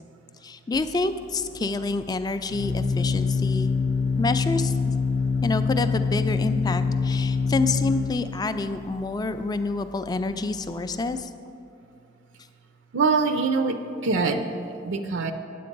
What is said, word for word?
Do you think scaling energy efficiency measures, you know, could have a bigger impact than simply adding more renewable energy sources? Well, you know, it could because